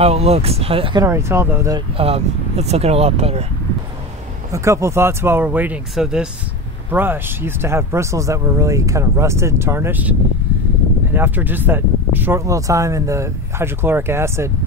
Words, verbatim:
How it looks, I can already tell though that um, it's looking a lot better. A couple thoughts while we're waiting. So this brush used to have bristles that were really kind of rusted and tarnished, and after just that short little time in the hydrochloric acid,